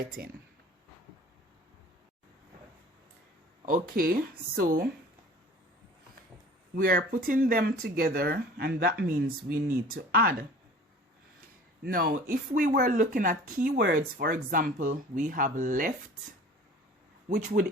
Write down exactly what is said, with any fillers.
writing. Okay, so we are putting them together, and that means we need to add. Now, if we were looking at keywords, for example, we have left, which would